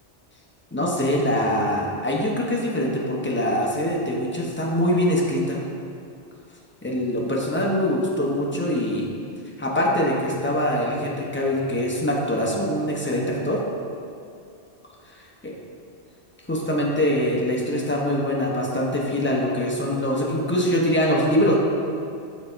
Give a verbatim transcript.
No sé, la... ahí yo creo que es diferente porque la serie de The Witcher está muy bien escrita. En lo personal me gustó mucho y aparte de que estaba el Henry Cavill, que es un actorazo, un excelente actor, eh, justamente la historia está muy buena, bastante fiel a lo que son los, incluso yo diría los libros.